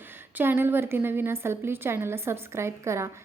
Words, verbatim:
चॅनलवरती नवीन असाल प्लीज चॅनलला सबस्क्राईब करा.